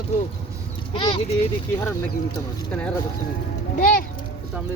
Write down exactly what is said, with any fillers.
Hidup, hidup, hidup, hidup, hidup, hidup, hidup, hidup, hidup, hidup, hidup, hidup,